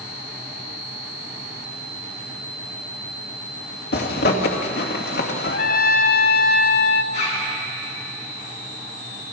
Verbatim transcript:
(no speech)